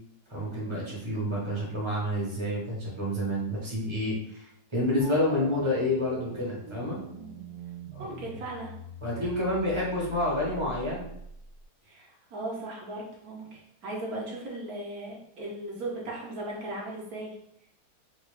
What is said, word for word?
فممكن بقى تشوفيهم بقى كان شكلهم عامل ازاي، وكان شكلهم زمان لابسين ايه. كان بالنسبة لهم الموضة ايه برضو كده، فاهمة؟ ممكن فعلا. وهتلاقيهم كمان بيحبوا يسمعوا أغاني معينة. اه صح برضه ممكن. عايزة بقى نشوف ال- الذوق بتاعهم زمان كان عامل ازاي.